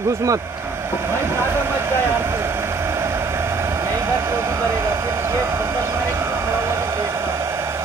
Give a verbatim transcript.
घुस मत भाई, ज्यादा मत जा यार, नहीं कर तो करेगा फिर ये बंदर मारेगी तो थोड़ा बहुत